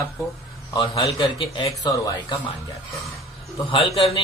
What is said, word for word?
आपको और हल करके एक्स और वाई का मान ज्ञात करना है। तो हल करने